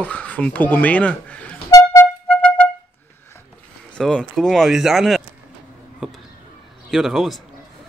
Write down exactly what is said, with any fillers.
von Pogomene. So, gucken wir mal, wie es anhört. Hopp. Hier oder raus.